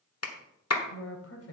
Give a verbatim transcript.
We're perfect.